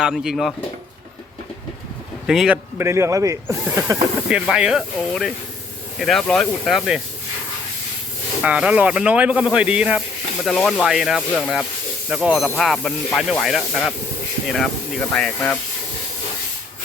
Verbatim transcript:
ตามจริงๆเนาะอย่างนี้ก็ไม่ได้เรื่องแล้วพี่ เปลี่ยนไฟเออโอ้ดิเห็นนะครับร้อยอุดนะครับนี่อ่าถ้าหลอดมันน้อยมันก็ไม่ค่อยดีนะครับมันจะร้อนไวนะครับเครื่องนะครับแล้วก็สภาพมันไปไม่ไหวแล้วนะครับนี่นะครับนี่ก็แตกนะครับ